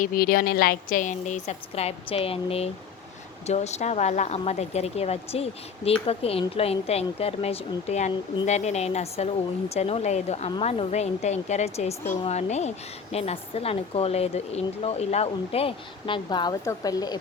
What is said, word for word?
ఈ వీడియోని లైక్ చేయండి, సబ్స్క్రైబ్ చేయండి. జ్యోష్న వాళ్ళ అమ్మ దగ్గరికి వచ్చి దీపక్కి ఇంట్లో ఇంత ఎంకరేజ్ ఉంటే ఉందని నేను అస్సలు ఊహించను లేదు. అమ్మ నువ్వే ఇంత ఎంకరేజ్ చేస్తూ అని నేను అస్సలు అనుకోలేదు. ఇంట్లో ఇలా ఉంటే నాకు బావతో పెళ్ళి